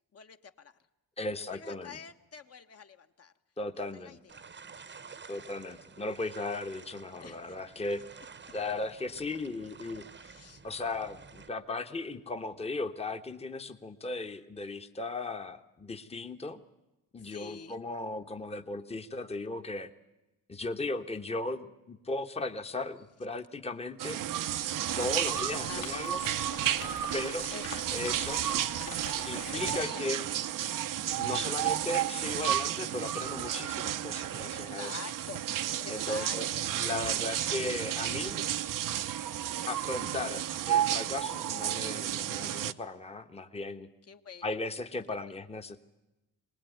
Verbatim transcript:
vuélvete a parar. Te vuelves a Exactamente. caer, te vuelves a levantar. Esa es la Totalmente, idea. totalmente. No lo pudiste haber dicho mejor, la verdad es que la verdad es que sí, y y, o sea, capaz y y como te digo, cada quien tiene su punto de de vista distinto. Yo Sí, como como deportista te digo que yo te digo que yo puedo fracasar prácticamente todos los días haciendo algo, pero eso implica que no solamente sigo adelante, pero aprendo muchísimas cosas gracias a eso. exacto, Entonces, exacto. la verdad es que a mí afrontar el fracaso no me no me da miedo para nada, más bien Qué hay bueno. veces que para mí es necesario